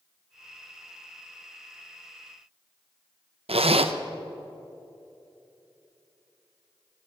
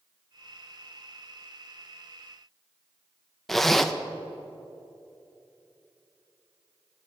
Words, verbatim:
(no speech)